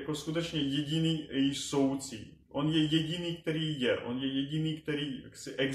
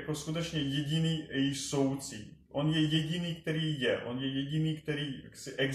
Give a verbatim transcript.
jako skutečně jediný soudcí. On je jediný, který je. On je jediný, který jaksi existuje.